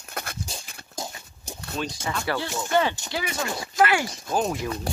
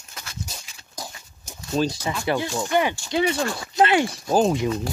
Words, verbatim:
Point Tesco Club. Give me some space! Oh, you.